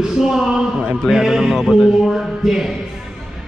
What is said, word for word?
Mga empleyado ng Novotel.